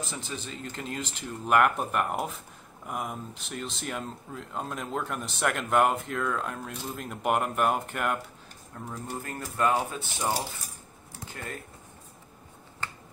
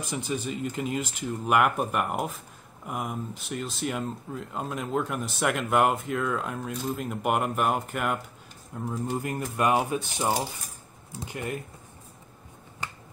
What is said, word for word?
substances that you can use to lap a valve. Um, so you'll see I'm, re I'm going to work on the second valve here. I'm removing the bottom valve cap. I'm removing the valve itself. Okay.